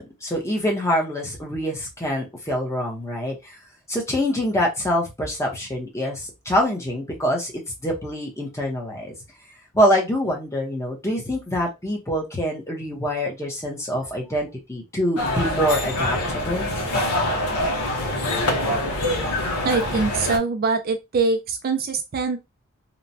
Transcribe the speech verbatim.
So even harmless risks can feel wrong, right? So changing that self perception is challenging because it's deeply internalized. Well, I do wonder, you know, do you think that people can rewire their sense of identity to be more adaptable? I think so, but it takes consistent